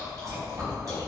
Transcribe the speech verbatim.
California